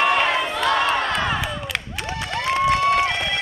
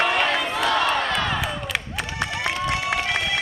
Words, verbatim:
(no speech)